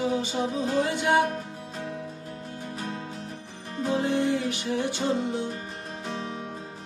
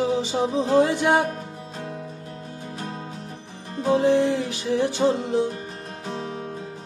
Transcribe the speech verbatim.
সব হয়ে যাক বলে সে চলল।